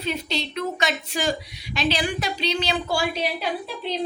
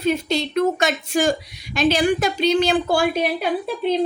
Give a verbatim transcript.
fifty two cuts and ఎంత premium quality అంటే అంత ప్రీమియం